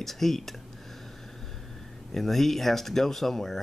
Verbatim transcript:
It's heat, and the heat has to go somewhere.